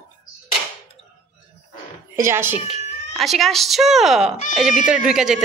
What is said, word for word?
এই যে আশিক আশিক আসছো, এই যে ভিতরে ঢুকে যেতে